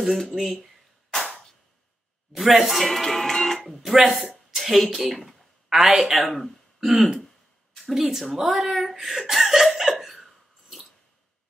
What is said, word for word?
absolutely breathtaking. Breathtaking. I am... I need some water.